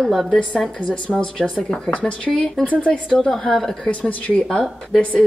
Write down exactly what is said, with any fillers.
I love this scent because it smells just like a Christmas tree, and since I still don't have a Christmas tree up, this is